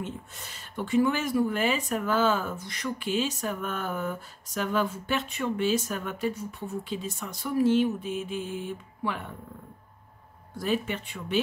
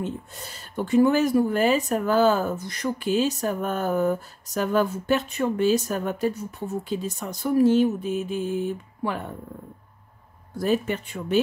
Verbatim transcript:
Donc une mauvaise nouvelle, ça va vous choquer, ça va, euh, ça va vous perturber, ça va peut-être vous provoquer des insomnies ou des, des... Voilà, vous allez être perturbé.